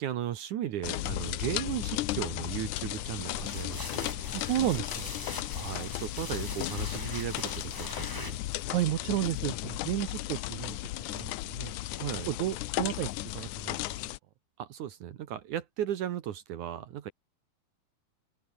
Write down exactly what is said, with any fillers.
近あの趣味であのゲーム実況の YouTube チャンネル始めまして、あ、そうなんですか。はい、ちょっとそのあたりでこうお話聞いていただくことちょっとお願いします。はい、もちろんです。ゲーム実況って言うんですはい。けど、これどう、このあたりに伺ってもいいですか？あ、そうですね。なんかやってるジャンルとしては、なんか